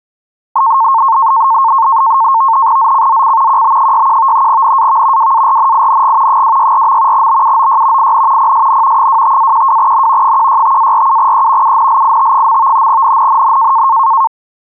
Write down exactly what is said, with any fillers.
(no speech)